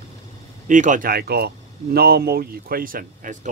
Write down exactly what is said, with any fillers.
呢個就係個 normal equation as